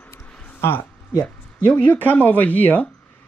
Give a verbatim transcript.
Ah, yeah. You, you come over here